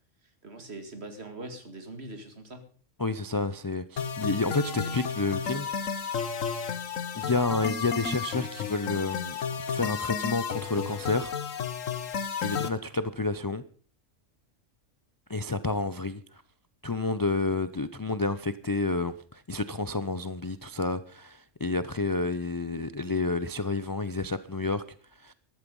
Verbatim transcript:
Mais bon, c'est c'est basé en vrai sur des zombies, des choses comme ça. Oui, c'est ça, c'est... il- En fait, je t'explique le film. Il y a, un- il y a des chercheurs qui veulent euh, faire un traitement contre le cancer. Ils le donnent à toute la population. Et ça part en vrille. Tout le monde, euh, de- tout le monde est infecté. Euh, ils se transforment en zombies, tout ça. Et après, euh, ils- les, euh, les survivants, ils échappent New York.